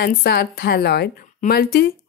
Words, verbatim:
and Thyroid, multi